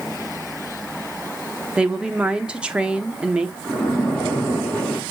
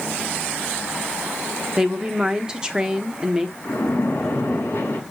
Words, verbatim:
They will be mine to train and make